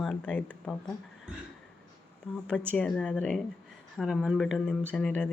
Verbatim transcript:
ಮಾಡ್ತಾಯಿತ್ತು ಪಾಪ ಪಾಪ ಅಚ್ಚಿ ಅದಾದರೆ ಆರಾಮ ಅಂದ್ಬಿಟ್ಟು ಒಂದು ನಿಮಿಷ ಇರೋದು